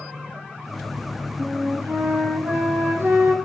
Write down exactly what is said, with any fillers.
(no speech)